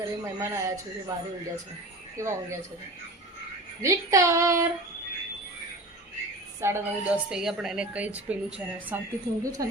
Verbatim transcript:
ઘરે મહેમાન આવ્યા છે તે બહાર ઊંઘ્યા છે. કેવા ઊંઘ્યા છે વિક્ટર? સાડા નવ દસ થઈ ગયા પણ એને કંઈ જ પેલું છે શાંતિથી ઊંઘ્યું છે.